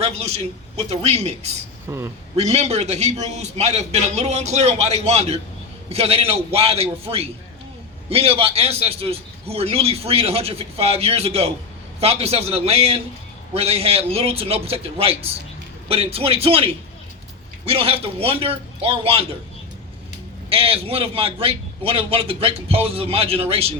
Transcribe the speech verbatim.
revolution with a remix. Hmm. Remember, the Hebrews might have been a little unclear on why they wandered, because they didn't know why they were free. Many of our ancestors who were newly freed one hundred fifty-five years ago found themselves in a land where they had little to no protected rights. But in twenty twenty, we don't have to wonder or wander. As one of my great, one of one of the great composers of my generation,